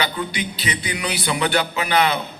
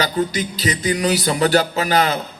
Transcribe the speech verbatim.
પ્રાકૃતિક ખેતીની સમજ આપવાના